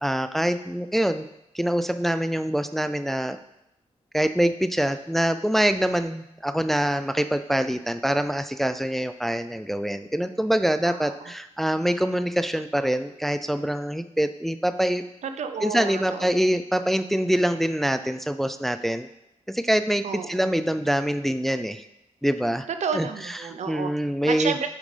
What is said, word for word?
Ah, kahit iyon, kinausap namin yung boss namin na kahit mahigpit siya na pumayag naman ako na makipagpalitan para maasikaso niya yung kaya niyang gawin, gano'n. Kumbaga dapat, ah, may komunikasyon pa rin kahit sobrang higpit ipapai minsan Totoo, ipapa totoo. ipapaintindi lang din natin sa boss natin. Kasi kahit mahigpit sila Oo. may damdamin din 'yan, eh, 'di ba? Totoo naman, oo. Mm, At may siyempre